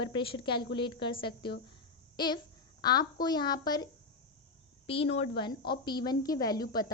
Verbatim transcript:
Pressure calculate कर सकते हो। इफ़ आपको यहाँ पर पी नोट वन और पी वन की वैल्यू पता